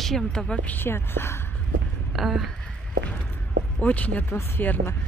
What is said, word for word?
чем-то вообще. Очень атмосферно.